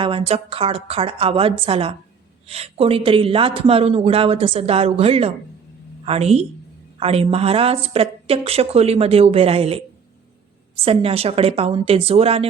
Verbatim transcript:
धावांचा खाडखाड आवाज झाला. कोणीतरी लाथ मारून उघडावं तसं दार उघडलं आणि आणि महाराज प्रत्यक्ष खोलीमध्ये उभे राहिले. संन्याशाकडे पाहून ते जोराने